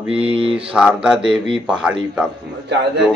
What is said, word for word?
अभी शारदा देवी पहाड़ी का